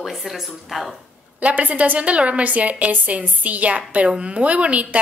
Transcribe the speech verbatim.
ese resultado. La presentación de Laura Mercier es sencilla pero muy bonita.